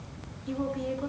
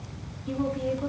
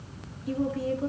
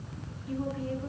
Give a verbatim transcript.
you will be able